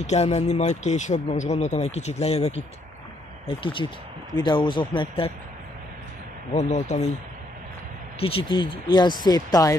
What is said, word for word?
Ki kell menni majd később, most gondoltam, egy kicsit lejövök itt, egy kicsit videózok nektek. Gondoltam így, kicsit így ilyen szép táj